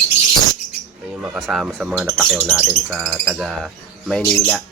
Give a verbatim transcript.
Ito yung makasama sa mga natakyaw natin sa taga Maynila.